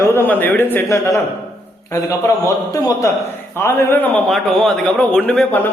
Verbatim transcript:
அதுதான் அந்த எவிடன்ஸ் என்னன்னா அதுக்கப்புறம் மொத்த மொத்த ஆளுங்களும் நம்ம மாட்டோம். அதுக்கப்புறம் ஒண்ணுமே பண்ண